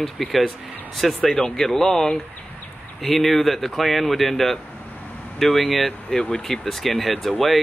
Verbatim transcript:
because since they don't get along, he knew that the clan would end up doing it. It would keep the skinheads away.